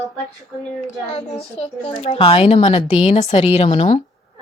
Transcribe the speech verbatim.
ఆయన మన దీన శరీరమును